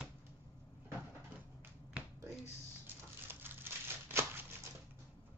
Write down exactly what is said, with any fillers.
Base.